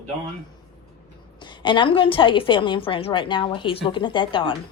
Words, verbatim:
Dawn. And I'm going to tell you, family and friends, right now while he's looking at that Dawn.